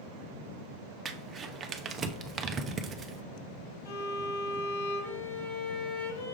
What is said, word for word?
(no speech)